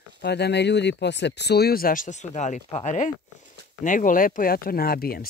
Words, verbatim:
pa da me ljudi posle psuju zašto su dali pare, nego lepo ja to nabijem